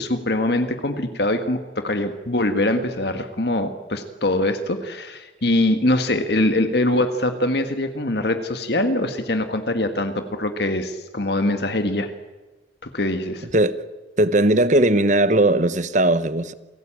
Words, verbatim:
supremamente complicado y como tocaría volver a empezar como pues todo esto. Y no sé, el, el, el WhatsApp también sería como una red social o ese ya no contaría tanto por lo que es como de mensajería. ¿Tú qué dices? Te, te tendría que eliminar lo- los estados de WhatsApp.